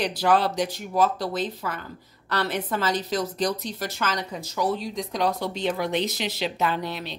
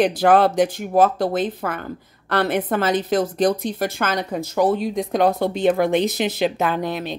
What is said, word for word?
a job that you walked away from, um, and somebody feels guilty for trying to control you. This could also be a relationship dynamic.